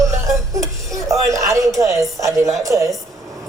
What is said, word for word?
I didn't cuss. I did not cuss.